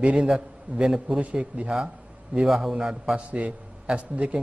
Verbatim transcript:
බිරිඳක් වෙන පුරුෂයෙක් දිහා විවාහ වුණාට පස්සේ ඇස් දෙකෙන්